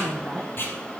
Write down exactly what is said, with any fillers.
much.